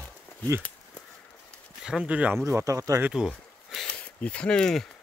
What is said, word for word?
이 사람들이 아무리 왔다 갔다 해도 이 산에